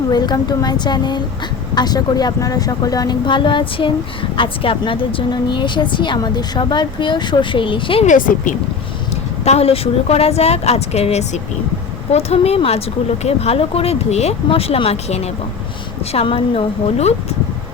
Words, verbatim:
Welcome to my channel. আশা করি আপনারা সকলে অনেক ভালো আছেন। আজকে আপনাদের জন্য নিয়ে এসেছি আমাদের সবার প্রিয় সর্ষে ইলিশের রেসিপি। তাহলে শুরু করা যাক আজকের রেসিপি। প্রথমে মাছগুলোকে ভালো করে ধুয়ে মশলা মাখিয়ে নেব। সামান্য হলুদ,